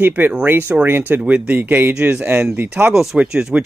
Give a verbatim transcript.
keep it race oriented with the gauges and the toggle switches, which